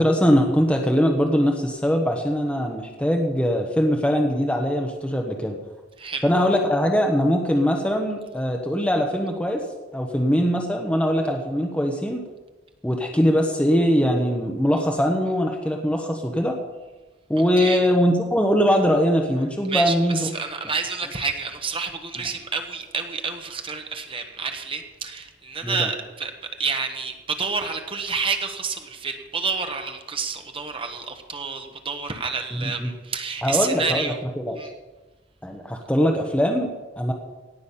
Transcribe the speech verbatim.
اصلا انا كنت هكلمك برضو لنفس السبب، عشان انا محتاج فيلم فعلا جديد عليا ما شفتوش قبل كده. حلو. فانا هقول لك على حاجه، انا ممكن مثلا آه، تقول لي على فيلم كويس او فيلمين مثلا، وانا اقول لك على فيلمين كويسين، وتحكي لي بس ايه يعني ملخص عنه، وانا احكي لك ملخص وكده، و... اوكي. ونشوف ونقول لبعض راينا فيه، ونشوف بقى ماشي، مين بس ذوق. انا انا عايز اقول لك حاجه، انا بصراحه بكون رخم قوي قوي قوي في اختيار الافلام، عارف ليه؟ ان ايه انا بقى؟ ب... ب... يعني بدور على كل حاجه خاصه بالفيلم، بدور على القصه، بدور على الابطال، بدور على ال... هقول لك هقول السيناريو. لك ما تقلقش، يعني هختار لك افلام انا